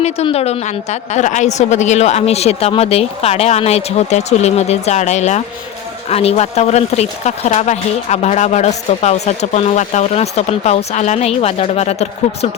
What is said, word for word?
इथून दळून आणतात. तर आईसोबत गेलो आम्ही शेतामध्ये. काड्या आणायच्या होत्या चुलीमध्ये जाळायला. आणि वातावरण तर इतका खराब आहे. आभाळ आभाळ असतो, पावसाचं पण वातावरण असतं, पण पाऊस आला नाही. वादळ वारा तर खूप सुट